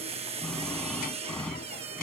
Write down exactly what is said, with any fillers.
(no speech)